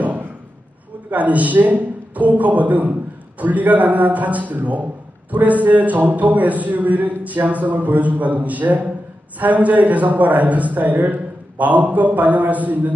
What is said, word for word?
푸드 가니쉬, 토우커버 등 분리가 가능한 파츠들로 토레스의 정통 에스유브이 지향성을 보여줌과 동시에 사용자의 개성과 라이프 스타일을 마음껏 반영할 수 있는